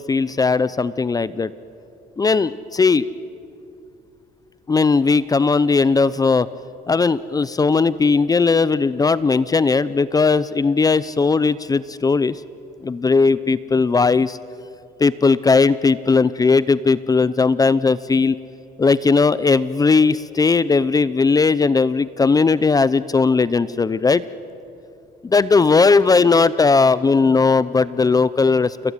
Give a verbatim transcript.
feel sad or something like that. And see, I mean, we come on the end of. Uh, I mean, so many P- Indian leaders we did not mention yet because India is so rich with stories. Brave people, wise people, kind people, and creative people. And sometimes I feel like you know every state, every village, and every community has its own legends, Ravi. Right? That the world why not uh, I mean no, but the local respect